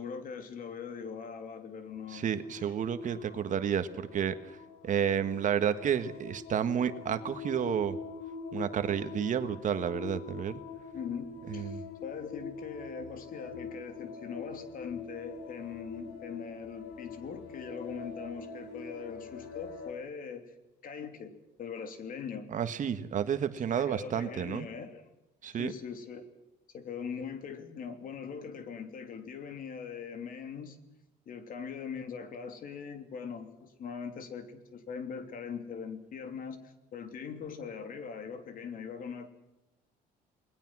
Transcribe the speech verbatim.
Seguro que si lo veo digo, ah, vale, pero no... Sí, seguro que te acordarías, porque eh, la verdad que está muy... Ha cogido una carrerilla brutal, la verdad, a ver. Uh-huh. eh... O sea, decir que, hostia, el que decepcionó bastante en, en el Pittsburgh, que ya lo comentamos que podía dar el susto, fue Kaique, el brasileño. Ah, sí, ha decepcionado bastante, pequeño, ¿no? ¿eh? Sí. Sí, sí, sí. Se quedó muy pequeño. Bueno, es lo que te comenté, que el tío venía de Men's y el cambio de Men's a Classic, bueno, pues normalmente se, se suelen ver carencias en piernas, pero el tío incluso de arriba iba pequeño, iba con una